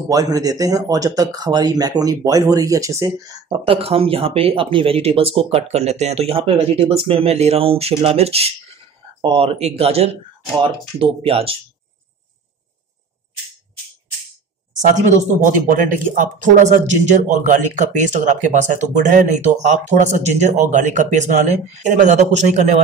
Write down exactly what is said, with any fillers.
Boil होने देते हैं और जब तक हमारी मैक्रोनी बॉईल हो रही है अच्छे से तब तक हम यहाँ पे अपनी वेजिटेबल्स को कट कर लेते हैं। तो यहाँ पे वेजिटेबल्स में मैं ले रहा हूँ शिमला मिर्च और एक गाजर और दो प्याज। साथ ही में दोस्तों बहुत इंपॉर्टेंट है कि आप थोड़ा सा जिंजर और गार्लिक का पेस्ट अगर आपके पास है तो गुड है, नहीं तो आप थोड़ा सा जिंजर और गार्लिक का पेस्ट बना लें। मैं ज्यादा कुछ नहीं करने वाला।